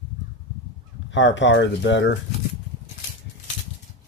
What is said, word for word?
Higher power, the better.